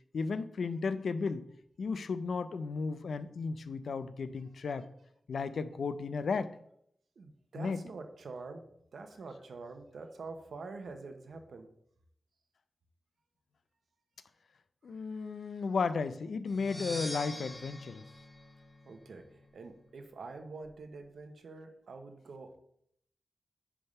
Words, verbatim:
Even printer cable, you should not move an inch without getting trapped like a goat in a rat That's net. not charm. That's not charm. That's how fire hazards happen. Mm, what I say, it made uh, life adventurous. Okay. And if I wanted adventure, I would go